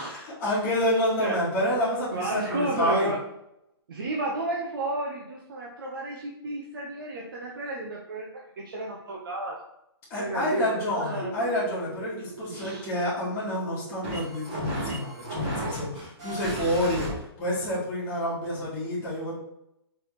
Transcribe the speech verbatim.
Anche secondo me, però la cosa più strana che sai. Sì, ma tu vai fuori, giusto, a provare i cibi stranieri, che te ne frega di provare che ce l'hai sotto casa. Eh, hai ragione, hai ragione, però il discorso è che almeno è uno standard internazionale, cioè nel senso, tu sei fuori, può essere pure in Arabia Saudita, io